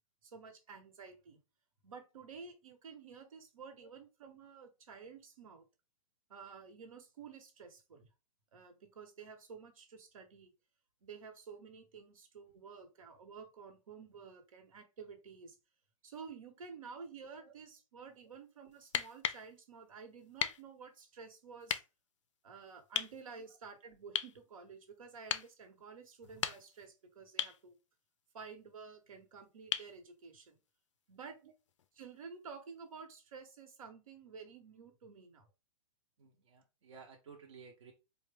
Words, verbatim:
so much anxiety. But today you can hear this word even from a child's mouth. Uh, you know, school is stressful uh, because they have so much to study. They have so many things to work uh, work on, homework and activities. So you can now hear this word even from a small child's mouth. I did not know what stress was uh, until I started going to college, because I understand college students are stressed because they have to find work and complete their education. But children talking about stress is something very new to me now. Mm, Yeah, yeah, I totally agree.